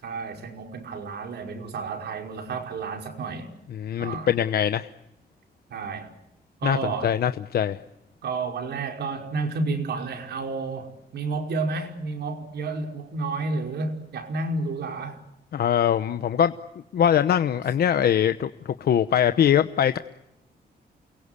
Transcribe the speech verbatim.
ใช่ใช้งบเป็นพันล้านเลยไปดูสาราไทยมูลค่าพันล้านสักหน่อยอืมมันอ่าเป็นยังไงนะใช่ก็น่าสนใจน่าสนใจก็วันแรกก็นั่งเครื่องบินก่อนเลยเอามีงบเยอะไหมมีงบเยอะงบน้อยหรืออยากนั่งหรูหราเออผมผมก็ว่าจะนั่งอันเนี้ยไอ้ถูกถูกถูกไปอะพี่ก็ไป